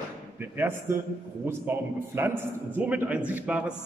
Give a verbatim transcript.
der erste Großbaum gepflanzt und somit ein sichtbares